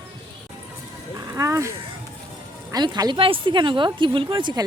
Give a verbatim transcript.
আমি খালি পা এসছি কেন গো? কি ভুল করেছি? খালি